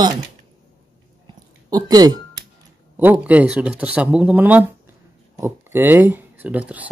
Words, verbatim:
Oke, oke sudah tersambung teman-teman. Oke, sudah tersambung.